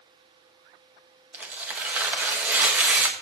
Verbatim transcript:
(no speech)